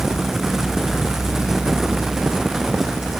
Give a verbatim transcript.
(no speech)